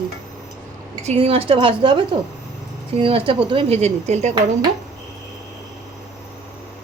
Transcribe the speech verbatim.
চিংড়ি মাছটা ভাজতে হবে তো, চিংড়ি মাছটা প্রথমে ভেজে নিই, তেলটা গরম হোক।